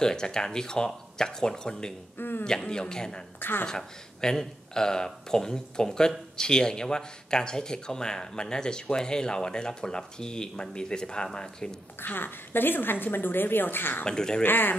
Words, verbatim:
เกิดจากการวิเคราะห์จากคนคนหนึ่งอย่างเดียวแค่นั้นนะครับเพราะฉะนั้นผมผมก็เชียร์อย่างเงี้ยว่าการใช้เทคเข้ามามันน่าจะช่วยให้เราได้รับผลลัพธ์ที่มันมีประสิทธิภาพมากขึ้นค่ะและที่สำคัญคือมันดูได้เรียลไทม์มันดูได้เรียล